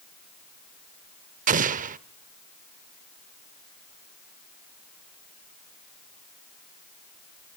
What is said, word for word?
(no speech)